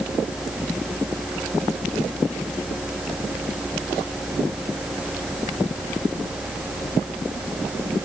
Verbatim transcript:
(no speech)